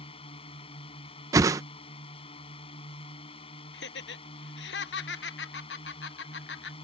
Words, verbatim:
(no speech)